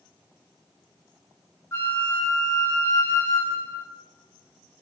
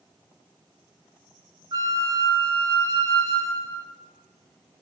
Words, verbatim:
(no speech)